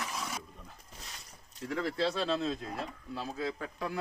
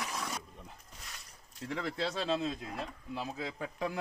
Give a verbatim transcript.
ഇതിൻ്റെ വ്യത്യാസം എന്നാന്ന് ചോദിച്ചു കഴിഞ്ഞാൽ നമുക്ക് പെട്ടെന്ന്